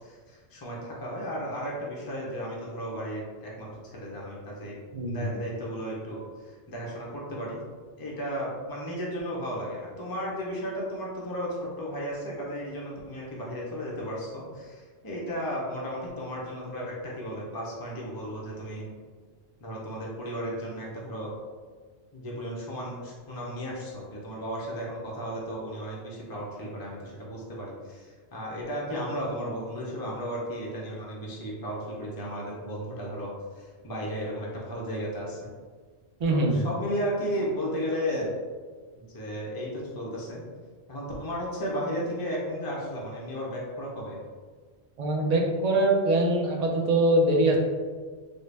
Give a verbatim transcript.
সময় থাকা হয়। আর আরেকটা বিষয় যে আমি তো ধরো বাড়ির একমাত্র ছেলে যে আমি কাজেই হুম, হুম, দায় হুম। দায়িত্বগুলো একটু দেখাশোনা করতে পারি। এইটা মানে নিজের জন্য ভালো লাগে। আর তোমার যে বিষয়টা, তোমার তো ধরো ছোট্ট ভাই আছে, কাজে এই জন্য তুমি আর কি বাইরে চলে যেতে পারছো। এইটা মোটামুটি তোমার জন্য ধরো একটা কি বলে প্লাস পয়েন্টই বলবো, যে তুমি ধরো তোমাদের পরিবারের জন্য একটা ধরো যে পরিমাণ সমান সুনাম নিয়ে আসছো, যে তোমার বাবার সাথে এখন কথা বলে তো উনি অনেক বেশি প্রাউড ফিল করে, আমি তো সেটা বুঝতে পারি। আহ এটা আর কি আমরাও তোমার বন্ধু হিসেবে আমরাও আর কি এটা নিয়ে অনেক বেশি প্রাউড ফিল করি যে আমাদের বন্ধুটা ধরো বাইরে এরকম একটা ভালো জায়গাতে আছে। তো হুম, হুম, হুম। সব মিলিয়ে আর কি বলতে গেলে যে এই তো চলতেছে। এখন তোমার হচ্ছে বাইরে থেকে এখন যে আসলাম, মানে এমনি আবার ব্যাক করা কবে? ব্যাক করার প্ল্যান আপাতত দেরি আছে।